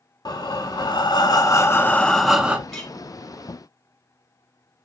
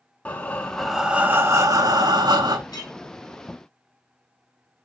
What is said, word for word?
(no speech)